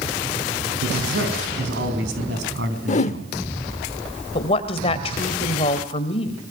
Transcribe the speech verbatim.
The dessert is always the best part of the meal. But what does that truth involve for me?